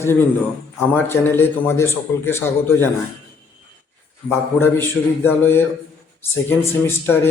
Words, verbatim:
ছাত্রীবৃন্দ, আমার চ্যানেলে তোমাদের সকলকে স্বাগত জানাই। বাঁকুড়া বিশ্ববিদ্যালয়ের সেকেন্ড সেমিস্টারে